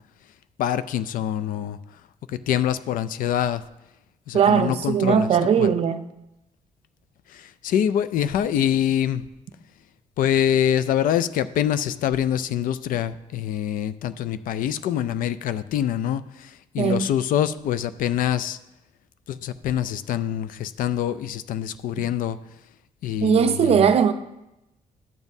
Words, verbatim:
Parkinson o, o que tiemblas por ansiedad, o sea, que no, Claro, no sí, no, controlas tu cuerpo. terrible. Sí, bue- y, ajá, y pues la verdad es que apenas se está abriendo esta industria, eh, tanto en mi país como en América Latina, ¿no? Y los Sí, usos pues apenas, pues apenas se están gestando y se están descubriendo y y es ilegal y en